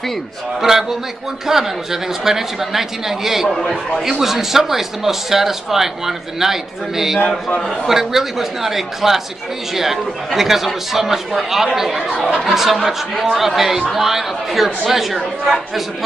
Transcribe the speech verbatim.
Fiends. But I will make one comment, which I think is quite interesting, about nineteen ninety-eight. It was in some ways the most satisfying one of the night for me, but it really was not a classic Figeac because it was so much more opulent and so much more of a wine of pure pleasure as opposed